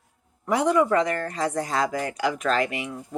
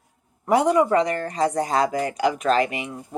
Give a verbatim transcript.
My little brother has a habit of driving